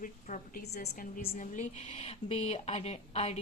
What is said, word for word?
properties as can reasonably be identified